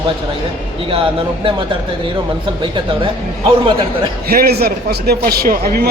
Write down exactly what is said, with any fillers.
ತುಂಬಾ ಚೆನ್ನಾಗಿದೆ. ಈಗ ನಾನು ಒಬ್ಬನೇ ಮಾತಾಡ್ತಾ ಇದ್ರೆ ಇರೋ ಮನಸ್ಸಲ್ಲಿ ಬೈಕತ್ತವ್ರೆ, ಅವ್ರು ಮಾತಾಡ್ತಾರೆ. ಹೇಳಿ sir, first day first show ಅಭಿಮಾನಿ